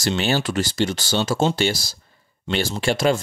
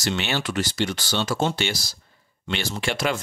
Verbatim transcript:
do Espírito Santo aconteça, mesmo que através